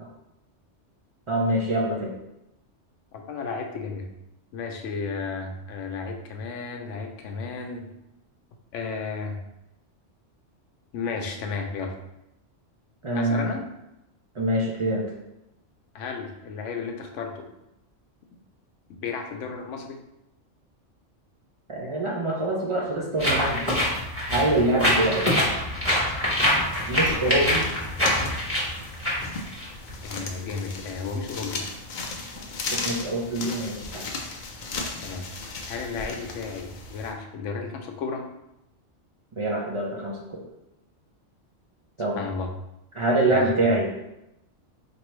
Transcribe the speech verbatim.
طب ماشي يلا تاني. انا لعبت جدا. ماشي. آه آه لعيب كمان، لعيب كمان. آه ماشي تمام يلا. اسال آه انا. ماشي ابتدي. هل اللعيب اللي انت اخترته بيلعب في الدوري المصري؟ آه لا، ما خلاص بقى خلصت ولا حاجة. حالي يعني دلوقتي مش أوروبي. آه جامد. آه هو مش اوروبي. مش أوروبي ماشي. تمام. هل اللعيب بتاعي بيلعب في الدوري الخمسة الكبرى؟ بيلعب في الدوري الخمسة الكبرى. سبحان طبعا. الله. هل اللاعب ماشي. بتاعي